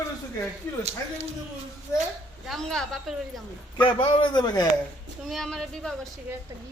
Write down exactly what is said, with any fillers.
কি রে সাইডে বুঝে বলছিস জামগা বাপের বাড়ি জামগা কে বাবা দেবে কে তুমি আমারে বিবাহ বার্ষিকী একটা